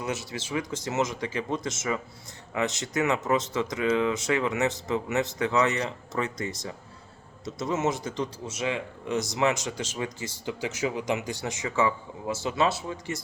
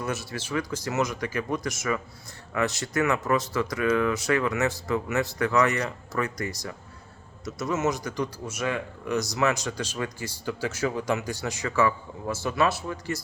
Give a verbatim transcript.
залежить від швидкості, може таке бути, що щетина просто шейвер не встигає пройтися. Тобто ви можете тут вже зменшити швидкість, тобто якщо ви там десь на щоках у вас одна швидкість,